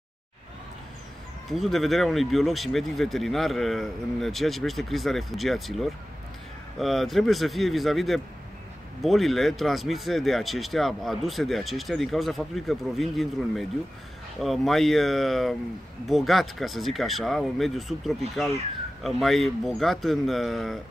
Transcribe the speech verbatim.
Punctul de vedere a unui biolog și medic veterinar în ceea ce privește criza refugiaților trebuie să fie vis-a-vis de bolile transmise de aceștia, aduse de aceștia, din cauza faptului că provin dintr-un mediu mai bogat, ca să zic așa, un mediu subtropical mai bogat în